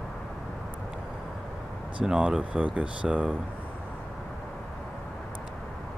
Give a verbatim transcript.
It's in autofocus, so